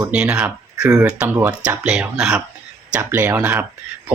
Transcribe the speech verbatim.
นี้นะครับคือตำรวจจับแล้วนะครับจับแล้วนะครับ